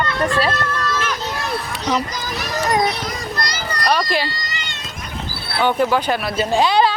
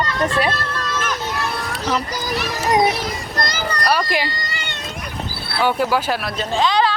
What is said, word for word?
ওকে ওকে বসানোর জন্য